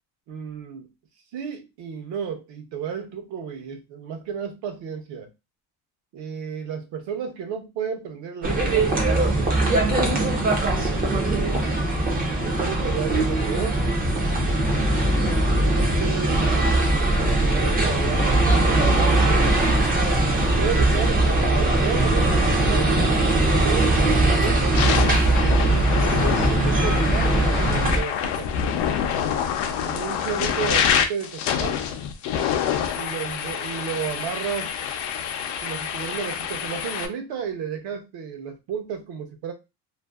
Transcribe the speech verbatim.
Mm, sí y no, y te voy a dar el truco, güey. es- Más que nada es paciencia. Eh, las personas que no pueden prender el aire acondicionado, prenden el aire frío, pueden usar, pueden poner una máquina de esas que son eléctricas que se meten en el agua y se enfrían con un chorrito de aceite de cocina y lo, y lo amarras como si tuviera una vasita, se lo haces bolita y le dejas eh, las puntas como si fuera